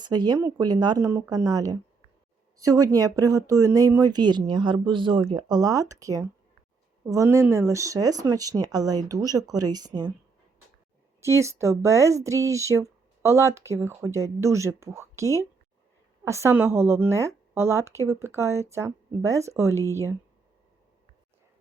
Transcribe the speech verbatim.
своєму кулінарному каналі. Сьогодні я приготую неймовірні гарбузові оладки. Вони не лише смачні, але й дуже корисні. Тісто без дріжджів, оладки виходять дуже пухкі, а саме головне, оладки випікаються без олії.